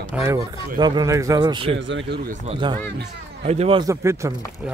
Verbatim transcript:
A evo, dobro, nek završi. Da. Ajde vas da pitam.